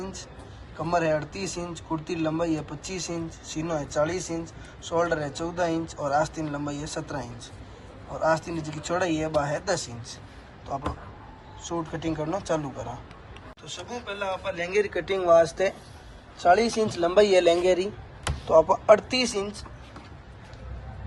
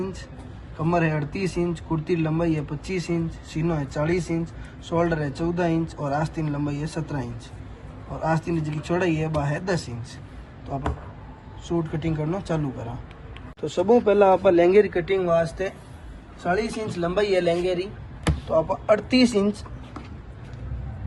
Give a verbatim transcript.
Inch, कमर है अड़तीस inch, kurti लंबाई है पच्चीस इंच, सीनो है चालीस इंच, शोल्डर है चौदह इंच और आस्तीन लंबाई है सत्रह इंच और आस्तीन की चौड़ाई है बा है दस इंच। तो आप सूट कटिंग करना चालू करा। तो सबों पहला आप लहंगे कटिंग वास्ते चालीस इंच लंबाई है लहंगे री, तो आप अड़तीस इंच